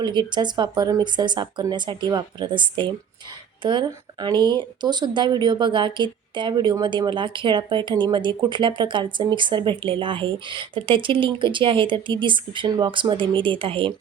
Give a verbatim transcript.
कोलगेटचाच वापर मिक्सर साफ करण्यासाठी वापरत असते. तर आणि तो सुद्धा व्हिडिओ बघा की त्या व्हिडिओमध्ये मला खेळा पैठणीमध्ये कुठल्या प्रकारचं मिक्सर भेटलेलं आहे. तर त्याची लिंक जी आहे तर ती डिस्क्रिप्शन बॉक्समध्ये मी देत आहे.